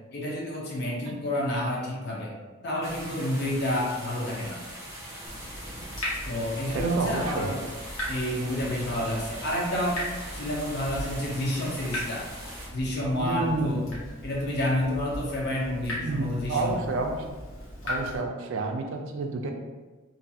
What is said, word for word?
এটা যদি হচ্ছে মেইনটেইন করা না হয় ঠিকভাবে, তাহলে কিন্তু মুভিটা ভালো লাগে না। তো এখানে হচ্ছে আমার এই মুভিটা বেশ ভালো লাগছে। আরেকটা সিনেমা ভালো লাগছে যে দৃশ্যম সিরিজটা, দৃশ্যম ওয়ান টু, এটা তুমি জানো, তোমার তো ফেভারিট মুভি দৃশ্যম। অবশ্যই অবশ্যই অবশ্যই অবশ্যই আমি তো হচ্ছে যে দুটো